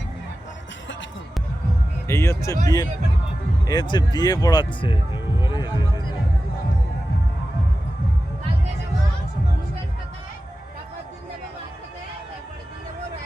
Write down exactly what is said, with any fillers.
এই হচ্ছে বিয়ে, এই হচ্ছে বিয়ে পড়াচ্ছে।